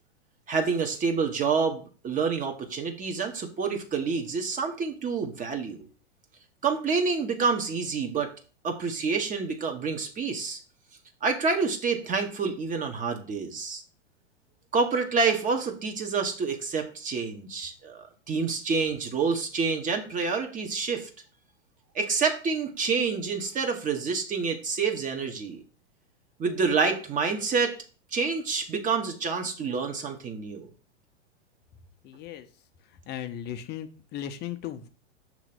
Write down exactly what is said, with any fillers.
Having a stable job, learning opportunities, and supportive colleagues is something to value. Complaining becomes easy, but appreciation become, brings peace. I try to stay thankful even on hard days. Corporate life also teaches us to accept change. Uh, teams change, roles change, and priorities shift. Accepting change instead of resisting it saves energy. With the right mindset, change becomes a chance to learn something new. Yes, and listening listening to